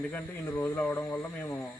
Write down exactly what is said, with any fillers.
ఎందుకంటే ఇన్ని రోజులు అవడం వల్ల మేము